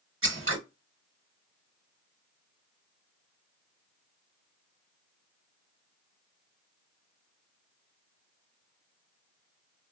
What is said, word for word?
(no speech)